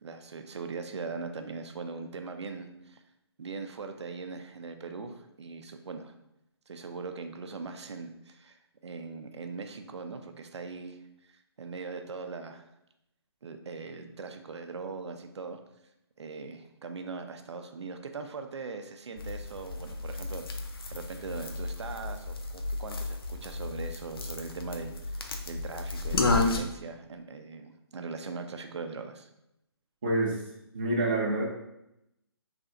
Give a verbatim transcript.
La se- seguridad ciudadana también es, bueno, un tema bien, bien fuerte ahí en, en el Perú y su- bueno, estoy seguro que incluso más en, en, en México, ¿no? Porque está ahí en medio de todo la, el, el tráfico de drogas y todo, eh, camino a Estados Unidos. ¿Qué tan fuerte se siente eso? Bueno, por ejemplo, de repente donde tú estás, o cuánto se escucha sobre eso, sobre el tema del, del tráfico y de la Ah, violencia en, eh, en relación al tráfico de drogas. pues mira, la verdad.